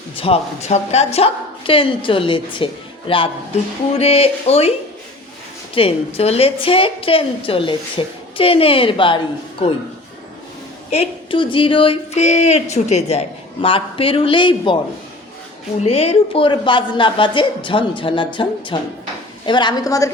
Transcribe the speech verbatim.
ঝক ঝকাঝক train চলেছে, রাত দুপুরে ওই ট্রেন চলেছে ট্রেন চলেছে, ট্রেনের বাড়ি কই। একটু জিরোয় ফের ছুটে যায়, মাঠ পেরুলেই বন, পুলের উপর বাজনা বাজে ঝনঝনা ঝনঝন। এবার আমি তোমাদের